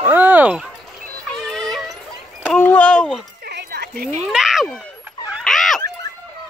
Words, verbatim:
Oh! Whoa! No! Ow!